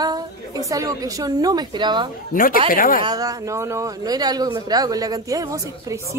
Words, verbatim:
Es algo que yo no me esperaba. ¿No te esperaba? Nada, no, no, no era algo que me esperaba con la cantidad de voces preciosas.